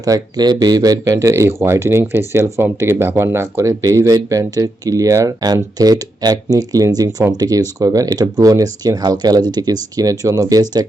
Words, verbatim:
থাকলে baby bright ব্র্যান্ডের এই হোয়াইটেনিং ফেসিয়াল ফর্মটিকে ব্যবহার না করে বেবি ব্রাইট ব্র্যান্ডের clear and থেট acne cleansing ফর্মটিকে use করবেন। এটা ব্রোন স্কিন, হালকা অ্যালার্জেটিক স্কিনের জন্য বেস্ট